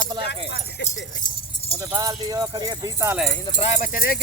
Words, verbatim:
के उनके बाल दी ओ खड़ी बीस साल है इन प्राय बच्चे